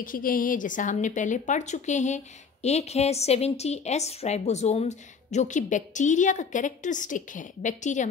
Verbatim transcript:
लिखे गए हैं जैसा हमने पहले पढ़ चुके हैं। एक है सेवेंटी एस राइबोसोम्स जो कि बैक्टीरिया का कैरेक्टरिस्टिक है। बैक्टीरिया